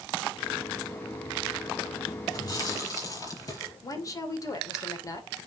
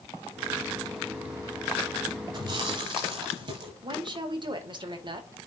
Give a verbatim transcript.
When shall we do it, Mister McNutt?